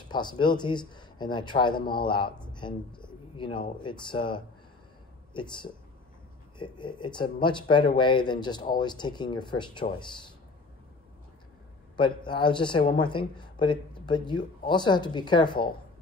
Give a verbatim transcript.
possibilities, and I try them all out. And you know, it's uh, it's it's a much better way than just always taking your first choice. But I'll just say one more thing. But it, but you also have to be careful